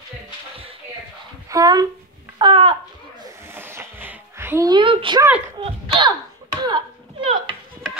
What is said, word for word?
Um, uh, you try. Uh, uh, uh, uh.